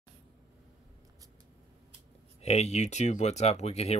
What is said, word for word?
Hey YouTube, what's up? Wicked here.